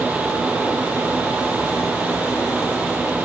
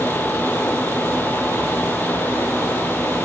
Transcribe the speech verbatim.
(no speech)